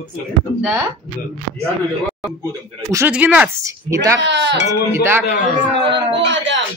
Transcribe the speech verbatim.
Да? Уже двенадцать. Итак, итак.